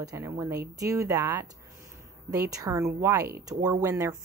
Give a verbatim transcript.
And when they do that, they turn white, or when they're